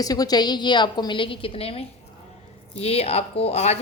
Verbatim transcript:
किसी को चाहिए ये आपको मिलेगी कितने में, ये आपको आज